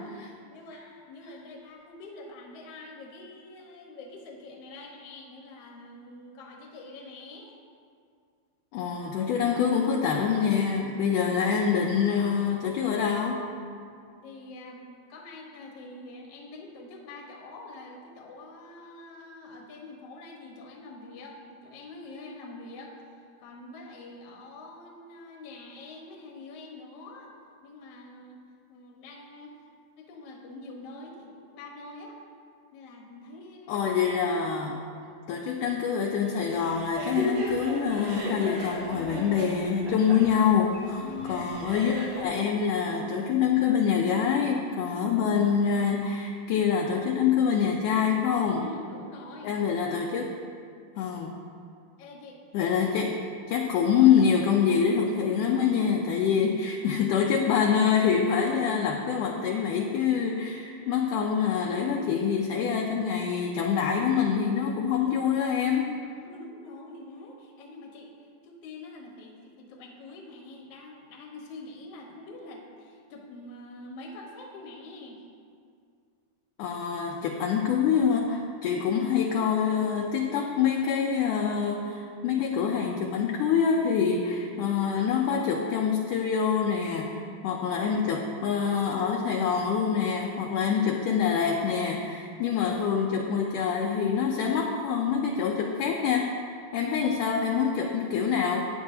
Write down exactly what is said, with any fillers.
nhưng mà nhưng mà người ta không biết là bạn với ai về cái về cái sự kiện này đây nè, nên là gọi cho chị đây nè. Ờ, tổ chức đám cưới cũng phức tạp lắm nha. Bây giờ là em định uh, tổ chức ở đâu? Thì uh, có hai thì em tính tổ chức ba chỗ, là cái chỗ ở trên thành phố đây thì chỗ em làm việc, chỗ em với người yêu em làm việc, còn với lại ở nhà em với người yêu em nữa. Nhưng mà đang nói chung là cũng nhiều nơi, ba nơi á, nên là thấy. Ờ vậy là tổ chức đám cưới ở trên Sài Gòn là chắc đám cưới uh, hai vợ chồng hoặc bạn bè chung với nhau. Còn ở dưới là em là tổ chức đám cưới bên nhà gái, còn ở bên uh, kia là tổ chức đám cưới bên nhà trai phải không? Đúng rồi. Em vậy là tổ chức. Ờ. Vậy là chắc, chắc cũng nhiều công việc để thực hiện lắm đó nha. Tại vì tổ chức ba nơi thì phải lập kế hoạch tỉ mỉ chứ mất công là để có chuyện gì xảy ra trong ngày trọng đại của mình thì nó cũng không vui đó em. Đúng rồi thì đấy. Em nhưng mà chị trước tiên đó là mình phải chụp ảnh cưới mẹ, đang đang suy nghĩ là không biết là chụp uh, mấy concept đi mẹ. Ờ, chụp ảnh cưới chị cũng hay coi uh, TikTok mấy cái uh, mấy cái cửa hàng chụp ảnh cưới á, thì uh, nó có chụp trong studio nè, hoặc là em chụp uh, ở Sài Gòn luôn nè, hoặc là em chụp trên Đà Lạt nè. Nhưng mà thường chụp ngoài trời thì nó sẽ mắc hơn mấy cái chỗ chụp khác nha. Em thấy sao, em muốn chụp kiểu nào?